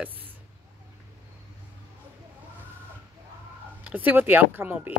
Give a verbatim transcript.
Let's see what the outcome will be.